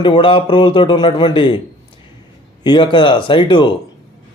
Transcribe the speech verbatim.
ఉడా approval తోటి ఉన్నటువంటి ఈ యొక్క సైటు